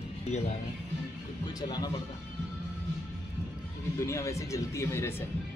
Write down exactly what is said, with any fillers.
ये ला रहा है, खुद को चलाना पड़ता, क्योंकि दुनिया वैसे जलती है मेरे से।